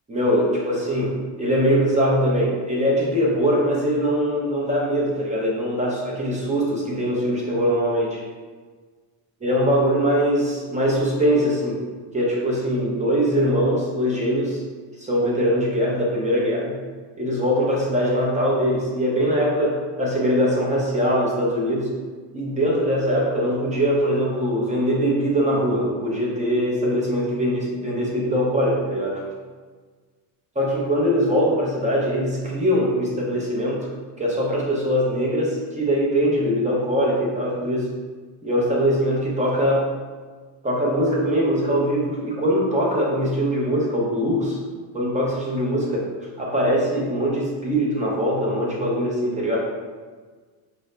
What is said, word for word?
Meu, tipo assim, ele é meio bizarro também. Ele é de terror, mas ele não, não dá medo, tá ligado? Ele não dá aqueles sustos que tem nos filmes de terror normalmente. Ele é um bagulho mais, mais suspense, assim. Que é tipo assim, dois irmãos, dois gêmeos, que são veteranos de guerra, da Primeira Guerra. Eles voltam para a cidade natal deles. E é bem na época da segregação racial nos Estados Unidos. E dentro dessa época não podia, por exemplo, vender bebida na rua. Não podia ter estabelecimento que vendesse, vendesse bebida alcoólica, tá ligado? Só que quando eles voltam para a cidade, eles criam um estabelecimento que é só para as pessoas negras, que daí vende bebida alcoólica e tal, tudo isso. E é um estabelecimento que toca, toca música também, música ao vivo. E quando toca um estilo de música, o blues, quando toca esse estilo de música, aparece um monte de espírito na volta, um monte de bagulho assim, tá ligado?